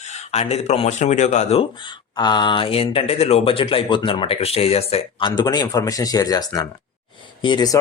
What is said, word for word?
And ఇది promotion video కాదు, ఏంటంటే ఇది లో బడ్జెట్లో అయిపోతుంది అనమాట ఇక్కడ స్టే చేస్తే, అందుకని ఇన్ఫర్మేషన్ షేర్ చేస్తున్నాను. ఈ రిసార్ట్